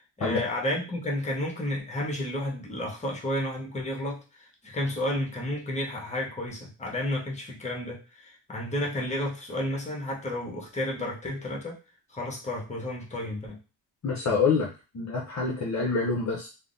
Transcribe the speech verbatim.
آآ عندك على أيامكم كان كان ممكن هامش الواحد الأخطاء شوية إن الواحد ممكن يغلط في كام سؤال كان ممكن يلحق حاجة كويسة، على أيامنا ما كانش في الكلام ده، عندنا كان اللي يغلط في سؤال مثلًا حتى لو اختياري بدرجتين تلاتة خلاص طار كل سنة وأنت طيب بقى. بس هاقول لك، ده في حالة اللي علمي علوم بس.